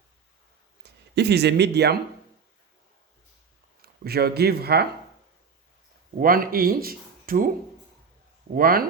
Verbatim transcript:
If it's a medium, we shall give her one inch to one